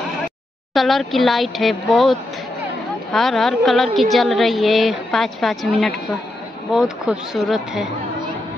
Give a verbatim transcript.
Colour की light है, बहुत हर हर कलर की जल रही है पाँच पाँच मिनट पर, बहुत खूबसूरत है।